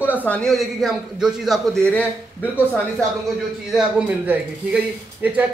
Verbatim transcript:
बिल्कुल आसानी हो जाएगी कि हम जो चीज़ आपको दे रहे हैं बिल्कुल आसानी से आप लोगों को जो चीज़ है वो मिल जाएगी। ठीक है जी, ये चेक